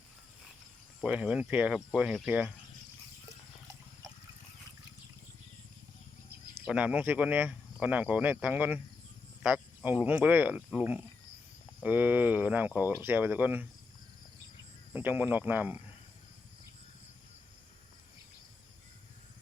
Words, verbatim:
ปล่อยให้มันเพลียครับปล่อยให้เพลียเอาน้ำลงสิก่อนเนี่ยเอาน้ำเขาในถังก่อนตักเอาหลุมลงไปเลยหลุมเออน้ำเขาแช่ไปแต่ก่อนมันจังบนนอกน้ำ